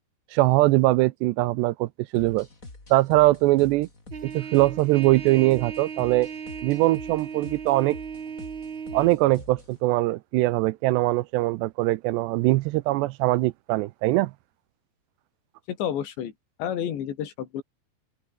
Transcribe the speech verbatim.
সহজভাবে চিন্তা ভাবনা করতে সুযোগ হয়। তাছাড়াও তুমি যদি একটু ফিলোসফির বই-টই নিয়ে ঘাঁটো তাহলে জীবন সম্পর্কিত অনেক, অনেক, অনেক প্রশ্ন তোমার ক্লিয়ার হবে। কেন মানুষ এমনটা করে? কেন? দিন শেষে তো আমরা সামাজিক প্রাণী, তাই না? সে তো অবশ্যই। আর এই নিজেদের শখগুলো